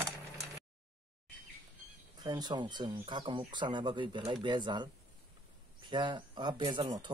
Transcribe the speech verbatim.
Friends song cheng ka kamuk sana ba goi belai bezal phia a bezal no